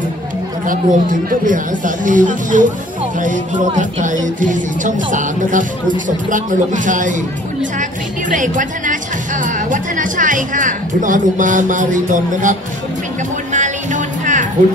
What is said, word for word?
นะครับรวมถึงผู้บริหารสถานีวิทยุไทยโทรทัศน์ไทยทีวีช่องสามนะครับคุณสมรักนรงค์วิชัยคุณชาคริตดิเรกวัฒนาวัฒนาชัยค่ะคุณออนอุมามารีนนท์นะครับคุณปิ่นกมลมารีนนท์ค่ะ